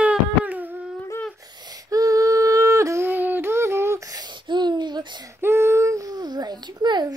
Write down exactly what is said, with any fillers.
Right.